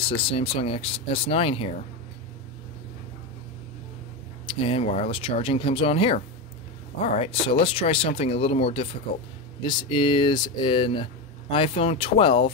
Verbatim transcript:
It's a Samsung S nine here. And wireless charging comes on here. Alright, so let's try something a little more difficult. This is an iPhone twelve